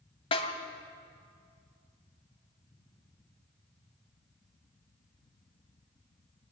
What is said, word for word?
(no speech)